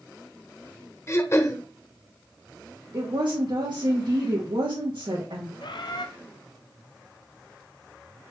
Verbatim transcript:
It wasn't us, indeed, it wasn't, said Emma.